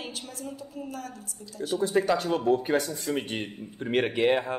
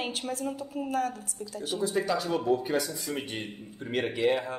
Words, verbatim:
Mas eu não tô com nada de expectativa. Eu tô com expectativa boa, porque vai ser um filme de Primeira Guerra,